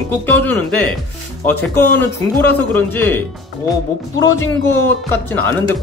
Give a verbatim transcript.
꾹 껴주는데 어, 제 거는 중고라서 그런지 어, 못 부러진 것 같진 않은데